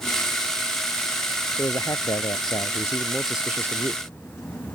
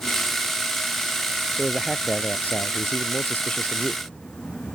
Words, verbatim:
There is a hat barrel outside. He is even more suspicious than you.